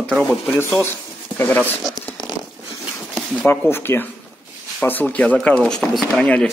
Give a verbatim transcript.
Робот-пылесос. Как раз в упаковке посылки я заказывал, чтобы сохраняли